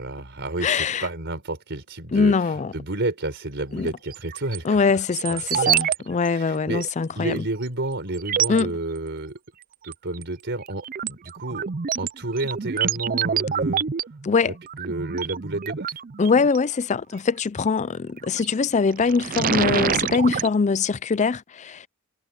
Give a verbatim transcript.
Ah, ah oui, c'est pas n'importe quel type de Non. de boulette là, c'est de la Non. boulette quatre étoiles quoi. Ouais, c'est ça, c'est ça. Ouais, ouais, ouais, non, Mais c'est les incroyable. les rubans les rubans Mmh. de de pommes de terre en du coup, entouraient intégralement, heu, le la Ouais. pi le le la boulette de bœuf? Ouais, ouais, ouais, c'est ça. En fait, tu prends, hem, si tu veux, ça avait pas une forme, heu, c'est pas une forme circulaire.